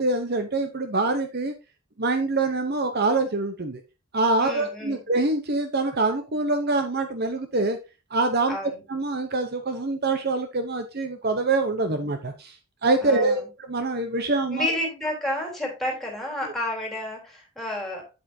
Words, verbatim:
అనేసంటే ఇప్పుడు భార్యకి మైండ్‌లోనేమో ఒక ఆలోచన ఉంటుంది. ఆ హ్మ్. ఆలోచనని హ్మ్. గ్రహించి తనకు అనుకూలంగా అనమాట మెలిగితే, ఆ అవును. దాంపత్యమేమో ఇంకా సుఖ సంతోషాలకేమో వచ్చి కొదవే ఉండదనమాట. అయితే ఆ! ఇప్పుడు మనం ఈ విషయం మీరిందాక చెప్పారు కదా! ఆవిడ ఆహ్,